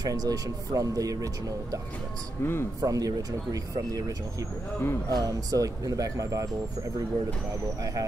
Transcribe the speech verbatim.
translation from the original documents, mm. from the original Greek, from the original Hebrew. Mm. Um, so like in the back of my Bible, for every word of the Bible, I have